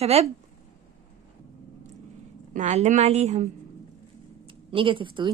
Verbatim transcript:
شباب نعلم عليها نيجاتيف